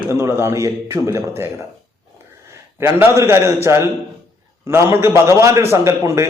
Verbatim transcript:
എന്നുള്ളതാണ് ഏറ്റവും വലിയ പ്രത്യേകത. രണ്ടാമതൊരു കാര്യം എന്ന് വെച്ചാൽ നമ്മൾക്ക് ഭഗവാന്റെ ഒരു സങ്കല്പമുണ്ട്,